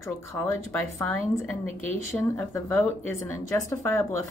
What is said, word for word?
College by fines and negation of the vote is an unjustifiable